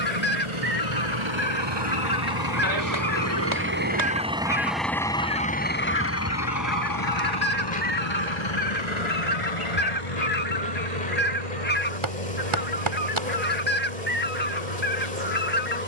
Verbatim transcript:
(no speech)